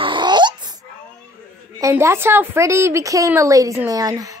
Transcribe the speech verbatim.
And that's how Freddy became a ladies' man.